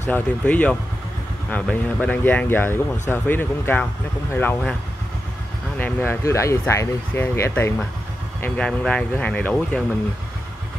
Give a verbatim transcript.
sơ thêm phí vô. À, bên, bên An Giang giờ thì cũng hồ sơ phí nó cũng cao, nó cũng hơi lâu ha. Đó, anh em cứ để về xài đi, xe rẻ tiền mà. Em ra bên ra cửa hàng này đủ cho mình